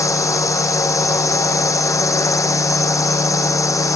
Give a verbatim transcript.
(no speech)